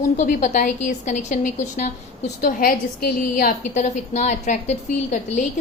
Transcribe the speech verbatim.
उनको भी पता है कि इस कनेक्शन में कुछ ना कुछ तो है जिसके लिए ये आपकी तरफ इतना अट्रैक्टेड फील करते, लेकिन